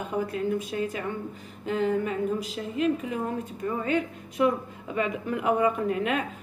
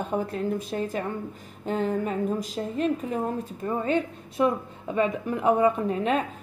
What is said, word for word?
الاخوات اللي عندهم الشهيه تاعهم ما عندهم الشهيه يمكن لهم يتبعوا غير شرب بعض من اوراق النعناع